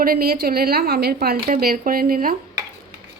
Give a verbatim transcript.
করে নিয়ে চলে এলাম, আমের পালটা বের করে নিলাম।